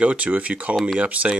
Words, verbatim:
go to if you call me up saying